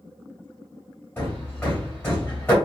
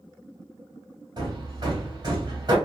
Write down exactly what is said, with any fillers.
(no speech)